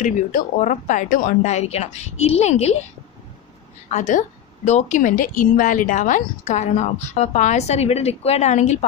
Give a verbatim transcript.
Attribute ഉറപ്പായിട്ടും ഉണ്ടായിരിക്കണം. ഇല്ലെങ്കിൽ അത് ഡോക്യുമെൻ്റ് ഇൻവാലിഡ് ആവാൻ കാരണമാകും. അപ്പോൾ പാഴ്സർ ഇവിടെ റിക്വയർഡ് ആണെങ്കിൽ